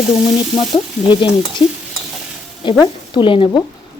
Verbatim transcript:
দু মিনিট মতো ভেজে নিচ্ছি। এবার তুলে নেব।